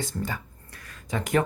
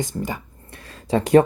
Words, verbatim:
하겠습니다. 자, 기억